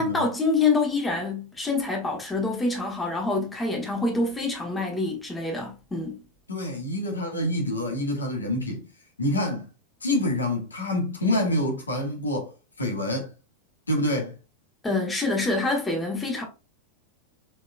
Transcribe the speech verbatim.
到今天都依然身材保持的都非常好，然后开演唱会都非常卖力之类的。嗯，对，一个他的艺德，一个他的人品。你看，基本上他从来没有传过绯闻，对不对？呃，是的，是的，他的绯闻非常